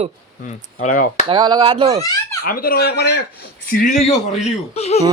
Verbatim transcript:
লাগাও লাগাও লাগাও আদলো আমি তো রয়ে একবারে সিঁড়ি লিও হরি লিও